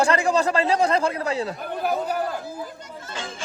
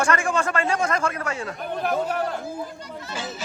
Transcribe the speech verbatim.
पछाडिको बस भाइले पछाडि फर्किनु पाइएन